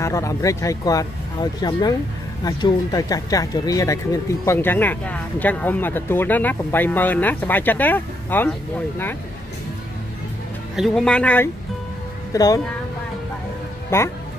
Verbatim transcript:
รถอเมริกไทยกว่าเอาจำนั้นจูนแต่จ่าจ่าจุเรียได้คะแนนตีปังจังนะจังอมมาแต่ตัวนั้นนะผมใบเมินนะสบายจัดนะอ๋อนะอายุประมาณไหนจะโดนบ้า